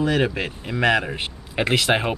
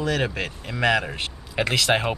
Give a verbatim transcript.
little bit, it matters. At least I hope.